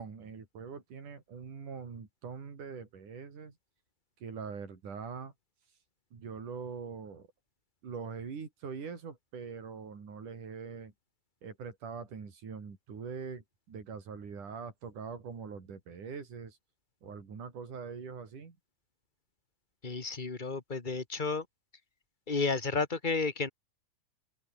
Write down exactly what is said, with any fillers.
El juego tiene un montón de D P S que la verdad yo lo, los he visto y eso, pero no les he, he prestado atención. ¿Tú de, de casualidad has tocado como los D P S o alguna cosa de ellos así? Y sí, bro, pues de hecho, y hace rato que, que